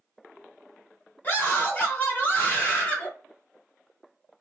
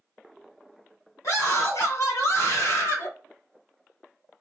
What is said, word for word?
(no speech)